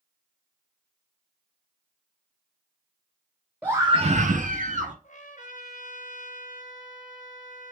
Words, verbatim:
(no speech)